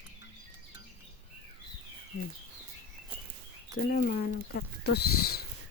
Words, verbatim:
Ito naman ang cactus.